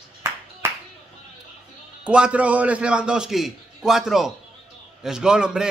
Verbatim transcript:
Cuatro goles Lewandowski. Cuatro. Es gol, hombre.